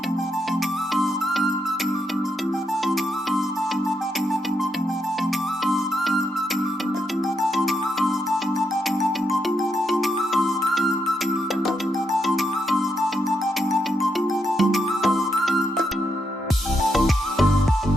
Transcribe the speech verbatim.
(no speech)